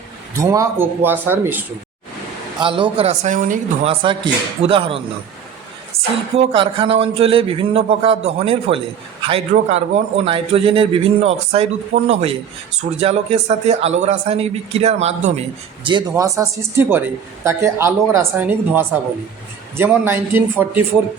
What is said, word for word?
ধোঁয়া ও কুয়াশার মিশ্রণ। আলোক রাসায়নিক ধোঁয়াশা কি? উদাহরণ দাও। শিল্প কারখানা অঞ্চলে বিভিন্ন প্রকার দহনের ফলে হাইড্রোকার্বন ও নাইট্রোজেনের বিভিন্ন অক্সাইড উৎপন্ন হয়ে সূর্যালোকের সাথে আলোক রাসায়নিক বিক্রিয়ার মাধ্যমে যে ধোঁয়াশা সৃষ্টি করে তাকে আলোক রাসায়নিক ধোঁয়াশা বলে। যেমন নাইনটিন ফর্টি ফোর